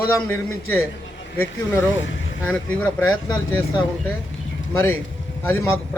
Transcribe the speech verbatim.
గోదాం నిర్మించే వ్యక్తి ఉన్నారో ఆయన తీవ్ర ప్రయత్నాలు చేస్తూ ఉంటే మరి అది మాకు